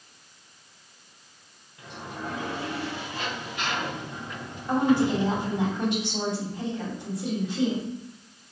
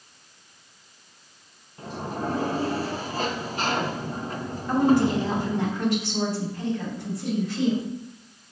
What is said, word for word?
I wanted to get out from that crunch of swords and petticoats and sit in the field.